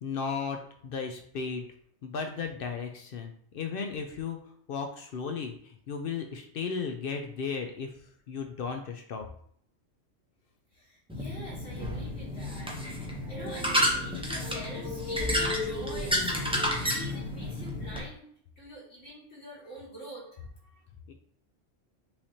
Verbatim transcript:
not the speed but the direction. Even if you walk slowly, you will still get there if you don't stop. Yes, I agree with that. You know, and the treating yourself steals your joy. I believe it makes you blind to your even to your own growth.